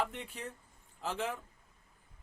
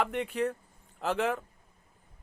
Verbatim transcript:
अब देखिए, अगर